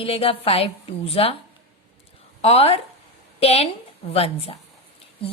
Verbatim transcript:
मिलेगा five to जा और टेन वन जा।